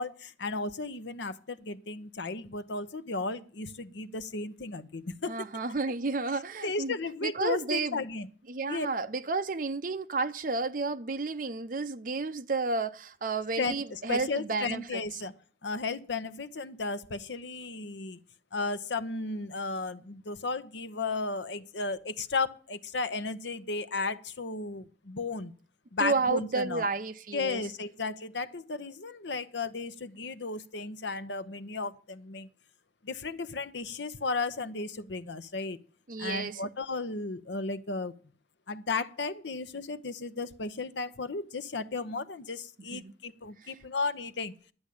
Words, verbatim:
and also even after getting childbirth also they all used to give the same thing again. Uh-huh, yeah, They used to repeat because those things they, again. Yes, yeah, because in Indian culture, they are believing this gives the uh, strength, very health special strength, yes, benefits. uh, health benefits, and uh, especially uh, some uh, those all give uh, ex- uh, extra extra energy they add to bone, Throughout backbones the and all. life, Yes, yes. exactly. That is the reason. Like uh, they used to give those things, and uh, many of them make different different dishes for us, and they used to bring us, right. And Yes. what all uh, like uh, at that time they used to say this is the special time for you, just shut your mouth and just eat, keep keeping on eating.